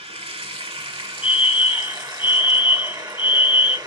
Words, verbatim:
(no speech)